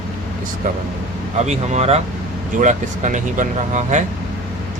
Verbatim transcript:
किसका बनेगा। अभी हमारा जोड़ा किसका नहीं बन रहा है,